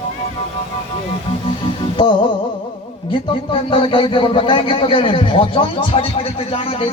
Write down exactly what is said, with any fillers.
तो गीत तो अंदर गाई दे बोल बताएंगे तो गाई भजन छाड़ी के जाना